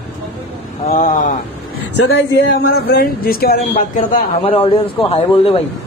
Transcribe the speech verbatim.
हाँ so guys ये हमारा फ्रेंड जिसके बारे में बात करता है, हमारे ऑडियंस को हाय बोल दे भाई।